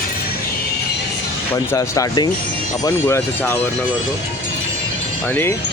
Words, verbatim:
पण स्टार्टिंग आपण गुळाच्या चहावरनं करतो आणि